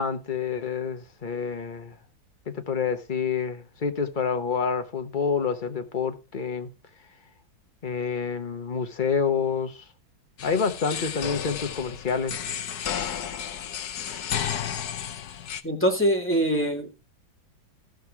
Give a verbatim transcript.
antes, eh, ¿qué te podría decir? Sitios para jugar fútbol o hacer deporte, eh, museos. Hay bastantes también centros comerciales. Entonces, eh,